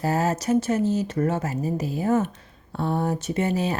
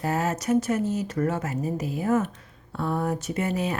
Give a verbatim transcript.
천천히 둘러봤는데요. 어, 주변에